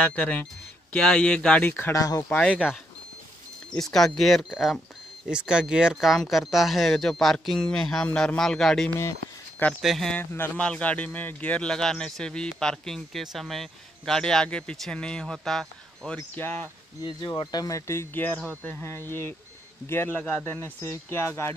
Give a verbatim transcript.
क्या करें, क्या ये गाड़ी खड़ा हो पाएगा? इसका गियर इसका गियर काम करता है जो पार्किंग में हम नॉर्मल गाड़ी में करते हैं। नॉर्मल गाड़ी में गियर लगाने से भी पार्किंग के समय गाड़ी आगे पीछे नहीं होता। और क्या ये जो ऑटोमेटिक गियर होते हैं, ये गियर लगा देने से क्या गाड़ी